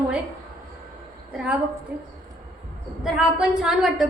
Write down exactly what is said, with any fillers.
मुळे तर हा बघते तर हा पण छान वाटतं